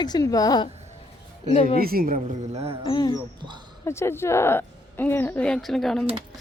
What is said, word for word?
action பா இந்த wheezing problem இருக்குல்ல ஐயோ அப்பா அச்சச்சோ இங்க ரியாக்ஷன் காணுமே